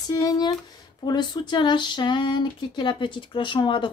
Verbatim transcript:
signe pour le soutien à la chaîne. Cliquez la petite cloche en haut à droite